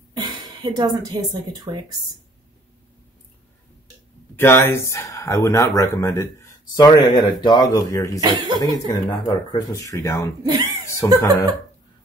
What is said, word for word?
It doesn't taste like a Twix. Guys, I would not recommend it. Sorry, I got a dog over here. He's like, I think he's going to knock our Christmas tree down. Some kind of